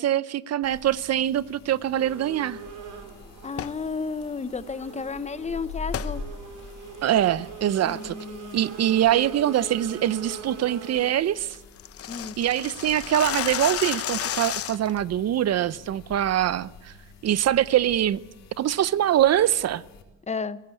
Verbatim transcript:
você fica, né, torcendo pro teu cavaleiro ganhar. Ah, então tem um que é vermelho e um que é azul. É, exato. E, e aí o que acontece? Eles, eles disputam entre eles, hum. e aí eles têm aquela... Mas é igualzinho, eles estão com, com as armaduras, estão com a... E sabe aquele... É como se fosse uma lança. É.